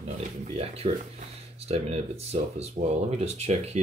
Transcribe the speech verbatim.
not even be accurate statement of itself as well. Let me just check here.